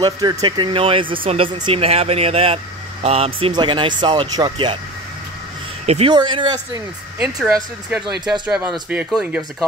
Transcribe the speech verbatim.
lifter, ticking noise. This one doesn't seem to have any of that. Um, seems like a nice solid truck yet. If you are interested in, interested in scheduling a test drive on this vehicle, you can give us a call.